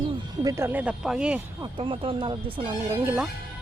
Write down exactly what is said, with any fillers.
ಬಿಟ್ಟರಲ್ಲೇ ದಪ್ಪಾಗಿ ಅಕ್ಕ ಮತ್ತು ಒಂದು ನಾಲ್ಕು ದಿವಸ ನಾನು ಇರೋಂಗಿಲ್ಲ.